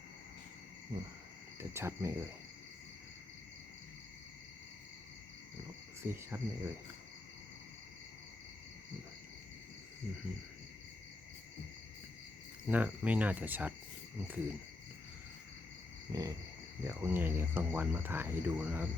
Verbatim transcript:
จะชัดไหมเอ่ยสิชัดไหมเอ่ยน่าไม่น่าจะชัดเมื่อคืนนี่เดี๋ยวเอาไงเดี๋ยวกลางวันมาถ่ายให้ดูนะครับ